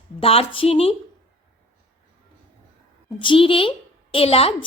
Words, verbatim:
দারচিনি, জিরে, এলাচ,